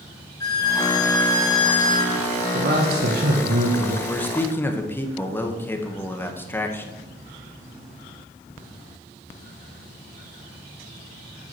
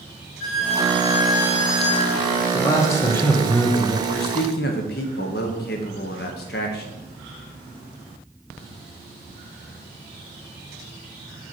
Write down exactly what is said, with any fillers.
We're speaking of a people little capable of abstraction.